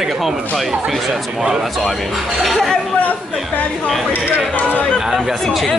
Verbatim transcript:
Take it home and probably finish that tomorrow. That's all I mean. Everyone else is like fatty halfway through. Adam got some chicken